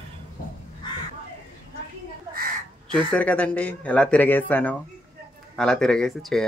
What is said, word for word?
చూసారు కదండి ఎలా తిరగేసానో, అలా తిరగేసి చేయాలి.